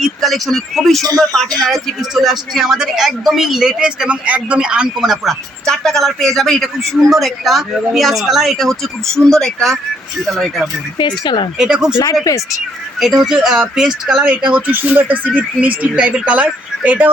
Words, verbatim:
ঈদ কালেকশনে খুবই সুন্দর পার্টি নারে থ্রি পিস চলে আসছে আমাদের একদমই লেটেস্ট এবং একদমই আনকমন। আপনারা চারটা কালার পেয়ে যাবেন। এটা খুব সুন্দর একটা পেঁয়াজ কালার, এটা হচ্ছে খুব সুন্দর একটা কালার, এটা পেস্ট কালার, এটা খুব লাইট পেস্ট, এটা হচ্ছে পেস্ট কালার, এটা হচ্ছে সুন্দর একটা সিভিট মিষ্টি টাইপের কালার, এটা